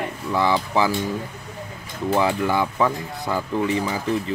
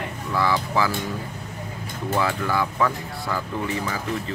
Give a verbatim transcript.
delapan dua delapan satu lima tujuh.